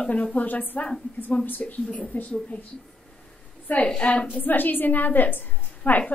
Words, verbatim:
I'm not going to apologise for that because one prescription doesn't fit all patients. So um, it's much easier now that right across